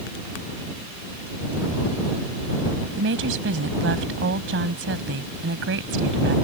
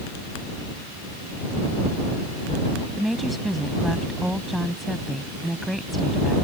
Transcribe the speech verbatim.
The Major's visit left old John Sedley in a great state of